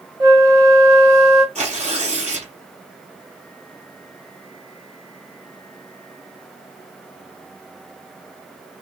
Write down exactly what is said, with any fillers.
(no speech)